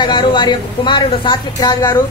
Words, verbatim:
గారు వారి యొక్క కుమారుడు సాత్విక్ రాజు గారు